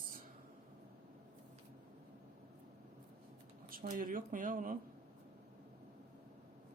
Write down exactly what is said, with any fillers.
Açma yeri yok mu ya onun?